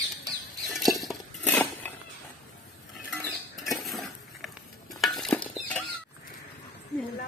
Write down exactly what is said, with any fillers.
(no speech)